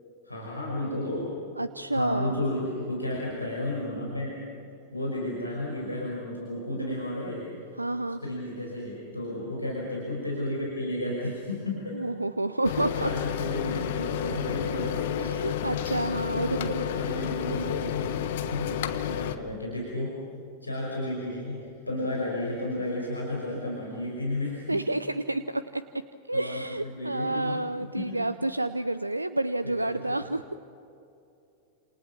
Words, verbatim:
हाँ, हाँ, बिल्कुल। तो अच्छा। हाँ, वो जो वो क्या करता है मतलब में वो दे देता है कि अगर मतलब वो कूदने वाली है हाँ हाँ। स्प्रिंग जैसे, तो वो क्या करती है कूदते चोरी में भी ले जाती है। सारे बच्चे लेके चले जाते हैं कूदते कूदते। अच्छा। और ये देखो, चार चोरी हुई, पंद्रह गाड़ी है, पंद्रह गाड़ी साठ हजार रुपये मांगी एक दिन में। एक दिन में। भगवान का कोई पे हाँ ठीक है, अब तो शादी कर सकते हैं, बढ़िया ये जुगाड़ था। देखो।